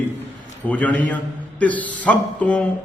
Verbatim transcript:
ਹੋ ਜਾਣੀ ਆ। ਤੇ ਸਭ ਤੋਂ